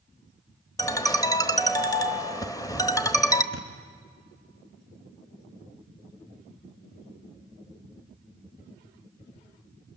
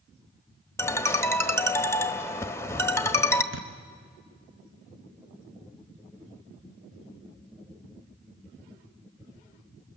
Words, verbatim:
(no speech)